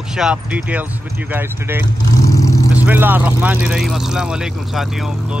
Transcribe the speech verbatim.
shop details with you guys today. Bismillah ar-Rahman ar-Rahim. Assalamu alaikum साथियों,